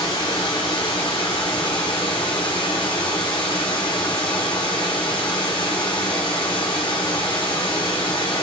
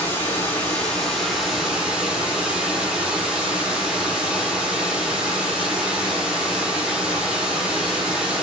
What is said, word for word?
(no speech)